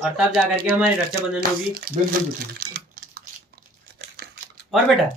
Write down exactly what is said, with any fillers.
और तब जाकर के हमारी रक्षाबंधन होगी। बिल्कुल बिल्कुल। और बेटा